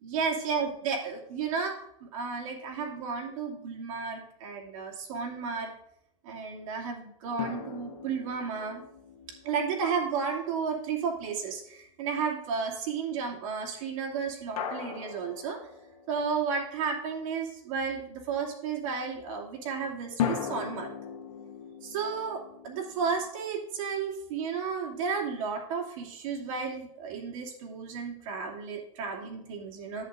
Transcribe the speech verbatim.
Yes, yes. They, you know, uh, like I have gone to Gulmarg and uh, Sonmarg, and I have gone to Pulwama. Like that, I have gone to uh, three, four places, and I have uh, seen Jam- uh, Srinagar's local areas also. So what happened is, while the first place while uh, which I have visited is Sonmarg. So the first day itself, you know, there are a lot of issues while in these tours and travel traveling things, you know